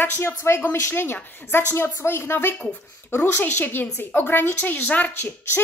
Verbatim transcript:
Zacznij od swojego myślenia, zacznij od swoich nawyków, ruszaj się więcej, ograniczaj żarcie.